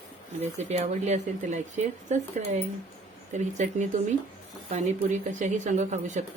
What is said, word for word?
Recipe आवडली असेल तर लाईक शेअर सबस्क्राईब. तर ही चटणी तुम्ही पाणीपुरी कशाही संग खाऊ शकता.